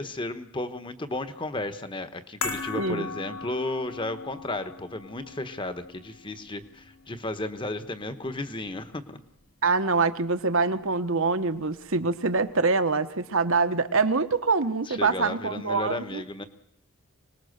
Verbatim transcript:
ser um povo muito bom de conversa, né? Aqui em Curitiba, por exemplo, já é o contrário. O povo é muito fechado aqui, é difícil de, de fazer amizade até mesmo com o vizinho. Ah, não, aqui você vai no ponto do ônibus, se você der trela, você sabe da vida. É muito comum você Chega passar lá no ponto virando do melhor ônibus. amigo, né?